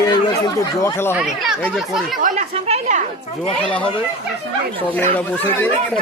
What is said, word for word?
এইবার কিন্তু জুয়া খেলা হবে, এই যে করি জুয়া খেলা হবে, সব মেয়েরা বসেছে।